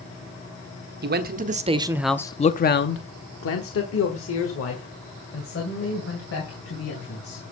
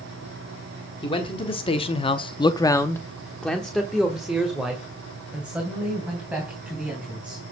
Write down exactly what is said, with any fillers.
He went into the station-house, looked round, glanced at the overseer's wife, and suddenly went back to the entrance.